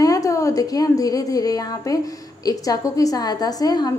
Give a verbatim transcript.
है। तो देखिए हम धीरे धीरे यहाँ पे एक चाकू की सहायता से हम